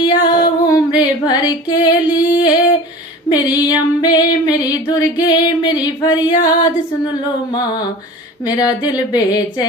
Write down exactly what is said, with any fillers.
या उम्र भर के लिए मेरी अम्बे मेरी दुर्गे मेरी फरियाद सुन लो माँ, मेरा दिल बेचैन